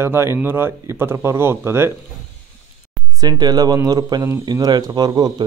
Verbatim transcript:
ಇನ್ನೂರ ಇಪ್ಪತ್ತು ರೂಪಾಯಿವರೆಗೂ ಹೋಗ್ತದೆ. ಸಿಂಟ್ ಎಲ್ಲ ಒಂದು ನೂರು ರೂಪಾಯಿಂದ ಇನ್ನೂರ ಐವತ್ತು ರೂಪಾಯಿವರೆಗೂ ಹೋಗ್ತದೆ.